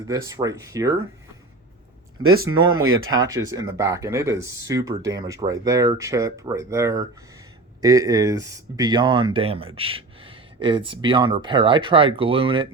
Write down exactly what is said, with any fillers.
this right here. This normally attaches in the back, and it is super damaged right there, chip right there. It is beyond damage. It's beyond repair. I tried gluing it